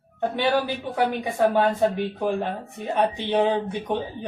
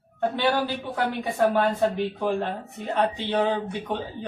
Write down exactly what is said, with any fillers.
At meron din po kaming kasamaan sa Bicol, ah, si Ate Yor Bicol.